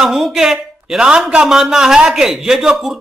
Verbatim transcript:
हूं कि ईरान का मानना है कि ये जो